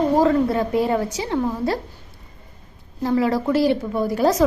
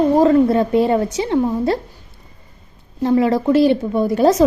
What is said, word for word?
ஊருங்கிற பேரை வச்சு நம்ம வந்து நம்மளோட குடியிருப்பு பகுதிகளை சொல்